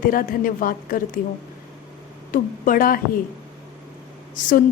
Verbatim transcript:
तेरा धन्यवाद करती हूँ। तू बड़ा ही सुंदर